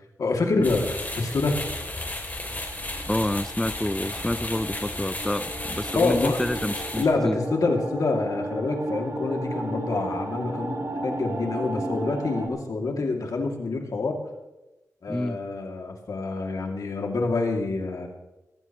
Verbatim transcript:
اه فاكر فستونة. اه انا سمعته سمعته برضه فترة بتاع، بس اه اغنيتين اه تلاتة مش مش لا كتير. باتيستوتا باتيستوتا خلي بالك في ايام الكورونا دي كان برضه عمل له كام حاجات جامدين قوي، بس هو دلوقتي بص هو دلوقتي دخله في مليون حوار. امم. آه فيعني ربنا بقى